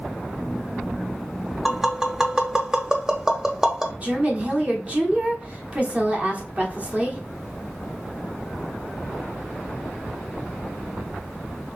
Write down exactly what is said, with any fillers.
German Hilliard Junior? Priscilla asked breathlessly.